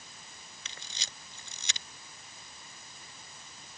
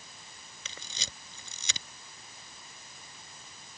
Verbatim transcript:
(no speech)